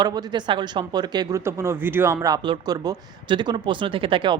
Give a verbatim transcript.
পরবর্তীতে ছাগল সম্পর্কে গুরুত্বপূর্ণ ভিডিও আমরা আপলোড করব। যদি কোনো প্রশ্ন থেকে থাকে